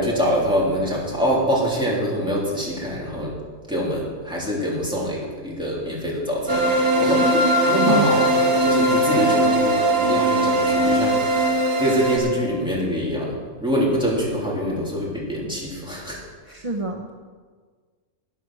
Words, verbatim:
去找了他们那个小朋友说哦抱歉，就是没有仔细看，然后给我们还是给我们送了一个免费的早餐。我说蛮好，就是你自己的权利一定要争取，就像类似电视剧里面那个一样，如果你不争取的话，永远都是会被别人欺负。是的。